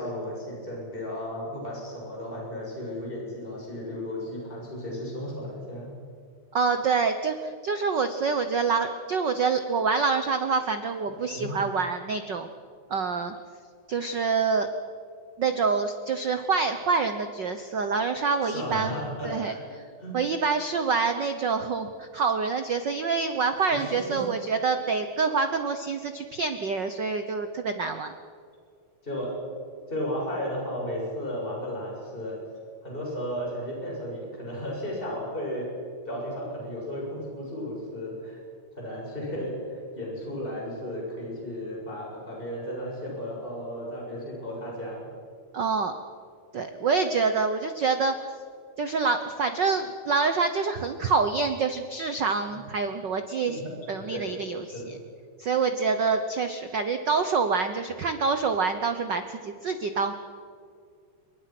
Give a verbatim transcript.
我去整个不管是什么的话，你要去有一副眼镜，然后去那个逻辑盘出谁是凶手来这样。哦，对，就就是我，所以我觉得狼，就是我觉得我玩狼人杀的话，反正我不喜欢玩那种，呃，就是那种就是坏坏人的角色。狼人杀我是一般，对，吧？我一般是玩那种好人的角色，因为玩坏人角色，我觉得得更花更多心思去骗别人，所以就特别难玩。就就是玩坏人的话，我每次玩个蓝，就是很多时候想去骗的时候，你可能线下玩会表情上可能有时候会控制不住，就是很难去演出来，就是可以去把把别人真上卸货，然后让别人去投他这样。哦，对，我也觉得，我就觉得就是狼，反正狼人杀就是很考验就是智商还有逻辑能力的一个游戏，所以我觉得确实感觉高手玩就是看高手玩倒是蛮刺激，自己当